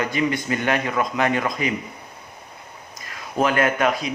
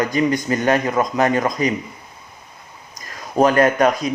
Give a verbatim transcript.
Bismillahirrahmanirrahim. Wala takhinu